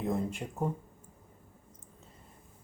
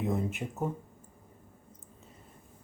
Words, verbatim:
Йончику.